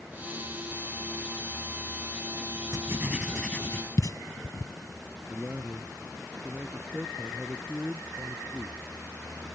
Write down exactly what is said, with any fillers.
The latter to make a shortcut headed towards on the street.